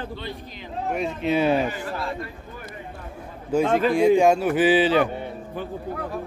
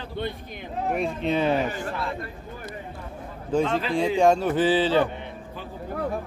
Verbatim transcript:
dois e quinhentos. dois e quinhentos. dois e quinhentos é a novelha.